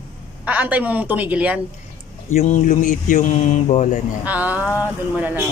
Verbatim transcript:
Aantay mong tumigil yan? Yung lumiit yung bola niya. Ah, doon mo na lang.